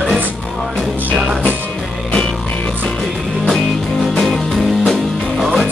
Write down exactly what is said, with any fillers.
It's more than just